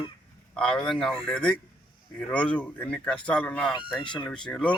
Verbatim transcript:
ఆ విధంగా ఉండేది. ఈరోజు ఎన్ని కష్టాలున్నా పెన్షన్ల విషయంలో